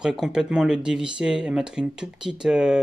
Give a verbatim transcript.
pourrais complètement le dévisser et mettre une toute petite... Euh